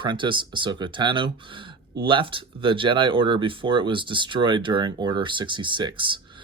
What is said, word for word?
apprentice, Ahsoka Tano, left the Jedi Order before it was destroyed during Order sixty-six.